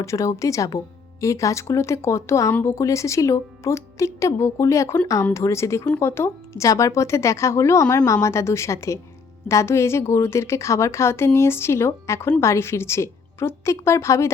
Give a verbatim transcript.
চড়া অবধি যাব। এই গাছগুলোতে কত আম বকুল এসেছিল, প্রত্যেকটা বকুলে এখন আম ধরেছে দেখুন কত। যাবার পথে দেখা হলো আমার মামা দাদুর সাথে। দাদু এই যে গরুদেরকে খাবার খাওয়াতে নিয়ে এসেছিল, এখন বাড়ি ফিরছে। প্রত্যেকবার ভাবি